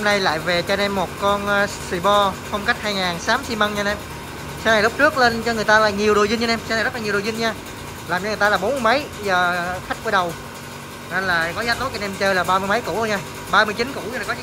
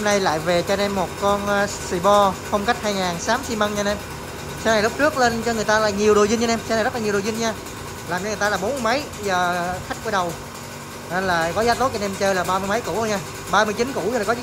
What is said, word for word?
Hôm nay lại về cho anh em một con xì bo phong cách hai nghìn xám xi măng nha anh em. Xe này lúc trước lên cho người ta là nhiều đồ dinh nha anh em, xe này rất là nhiều đồ dinh nha, làm cho người ta là bốn mấy, giờ khách quay đầu nên là có giá tốt cho anh em chơi là ba mươi mấy củ thôi nha, ba mươi chín củ là có